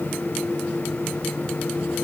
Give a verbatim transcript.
(no speech)